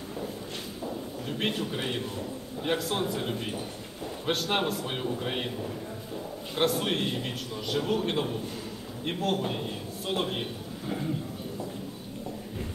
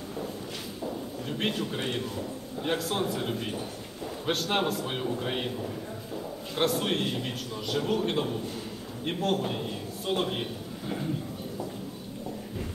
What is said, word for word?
Любіть Україну, як сонце любіть, вишневу свою Україну, красу її вічно, живу і нову, і мову її солов'їну.